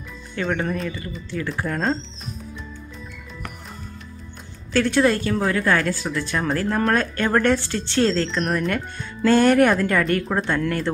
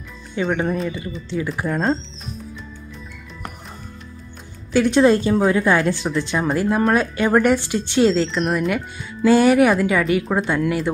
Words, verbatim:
ഇവിടെ നിന്ന് നീഡിൽ കുത്തിയെടുക്കുകയാണ്. തിരിച്ച് തയ്ക്കുമ്പോൾ ഒരു കാര്യം ശ്രദ്ധിച്ചാൽ മതി, നമ്മൾ എവിടെ സ്റ്റിച്ച് ചെയ്തേക്കുന്നതിന് നേരെ അതിൻ്റെ അടിയിൽ കൂടെ തന്നെ ഇത്